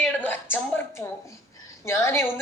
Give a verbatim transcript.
ചെമ്പർപ്പൂ ഞാനേ ഒന്ന്